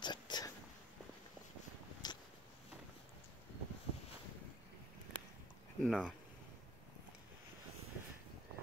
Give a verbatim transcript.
that. No.